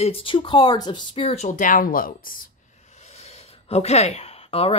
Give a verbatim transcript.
it's two cards of spiritual downloads. Okay. All right.